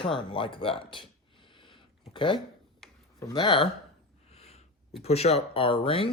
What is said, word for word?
turn like that. Okay? From there, we push out our ring.